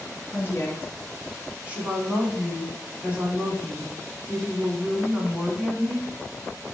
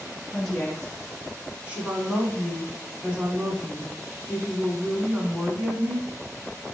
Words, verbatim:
And yet, should I love you as I love you if you were really unworthy of me?